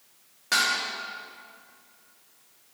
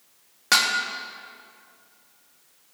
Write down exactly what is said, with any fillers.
(no speech)